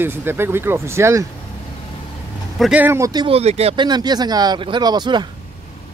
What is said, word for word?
De Cintepec, vehículo oficial. ¿Por qué es el motivo de que apenas empiezan a recoger la basura?